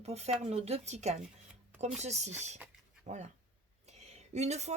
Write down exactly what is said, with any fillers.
pour faire nos deux petits cannes, comme ceci. Voilà. Une fois